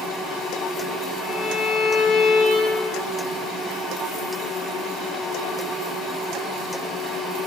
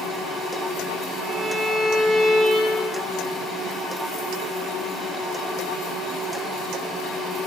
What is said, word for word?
(no speech)